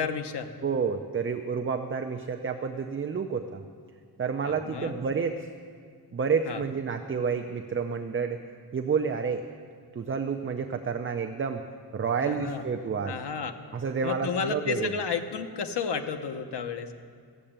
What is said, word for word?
मिशा हो तरी रुबाबदार मिशा त्या पद्धतीने लुक होता. तर मला तिथे हा बरेच बरेच हा म्हणजे नातेवाईक मित्रमंडळ हे बोलले, अरे तुझा लुक म्हणजे खतरनाक एकदम रॉयल हा दिसतोय तू आज, हा. असं ते मग मला तुम्हाला सांगत ते होते. सगळं ऐकून कसं वाटत होतं त्यावेळेस?